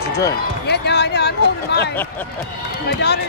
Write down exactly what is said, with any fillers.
It's a drink. Yeah, no, I know. I'm holding mine. My daughter.